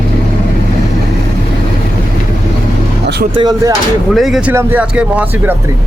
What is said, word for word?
আর সত্যি বলতে আমি ভুলেই গেছিলাম যে আজকে মহাশিবরাত্রি।